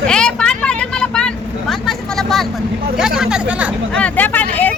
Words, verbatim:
ए पान पाहिजे मला पान पान पाहिजे मला पान पण घ्या हातात त्याला द्या पान